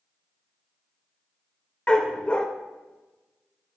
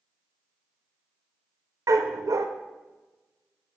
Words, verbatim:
(no speech)